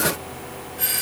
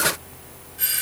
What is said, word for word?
(no speech)